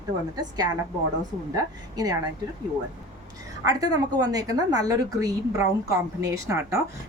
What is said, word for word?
ഇത് വന്നിട്ട് സ്കാലപ്പ് ബോർഡേഴ്സും ഉണ്ട്. ഇങ്ങനെയാണ് അതിൻ്റെ ഒരു വ്യൂ വരുന്നത്. അടുത്ത നമുക്ക് വന്നേക്കുന്ന നല്ലൊരു ഗ്രീൻ ബ്രൗൺ കോമ്പിനേഷൻ ആട്ടോ.